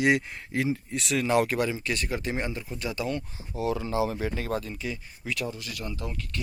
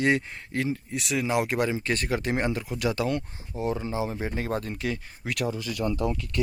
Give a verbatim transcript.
ये इन इस नाव के बारे में कैसे करते हैं मैं अंदर खुद जाता हूँ और नाव में बैठने के बाद इनके विचारों से जानता हूँ कि